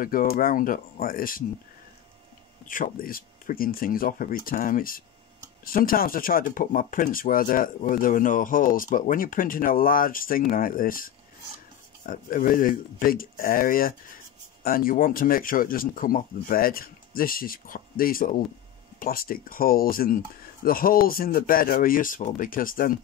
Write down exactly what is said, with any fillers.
I go around it like this and chop these frigging things off every time. It's sometimes I try to put my prints where there where there are no holes, but when you're printing a large thing like this, a, a really big area, and you want to make sure it doesn't come off the bed, this is quite, these little plastic holes in the holes in the bed are useful, because then